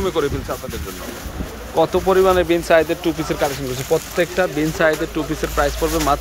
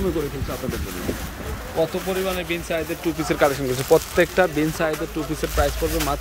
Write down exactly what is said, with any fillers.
করে ফেলছে আপনাদের জন্য। কত পরিমাণে বিন সাইজের টু পিসের কালেকশন করেছে, প্রত্যেকটা বিন সাইজের টু পিসের প্রাইস পড়বে মাত্র